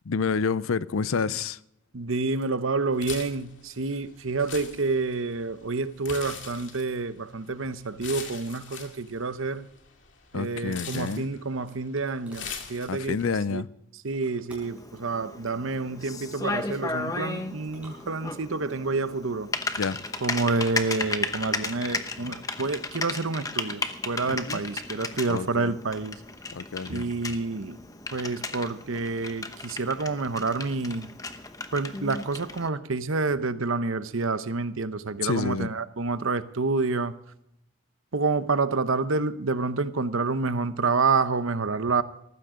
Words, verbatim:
Dímelo, Jonfer, ¿cómo estás? Dímelo, Pablo, bien. Sí, fíjate que hoy estuve bastante, bastante pensativo con unas cosas que quiero hacer Ok, eh, ok. como a fin, como a fin de año. A Fíjate que fin de año. quisi- sí, sí, o sea, darme un tiempito para Slightly hacerlo. Es far un plan, away. un plancito que tengo ahí a futuro. Ya. Como de, como de irme- un- voy- quiero hacer un estudio fuera del Ujú. país, quiero estudiar Ok, fuera del país. ok, ok. Y pues porque quisiera como mejorar mi, pues las cosas como las que hice de- desde la universidad, así me entiendo. O sea, quiero Sí, sí, como sí. tener un otro estudio, o como para tratar de, de pronto encontrar un mejor trabajo, mejorar la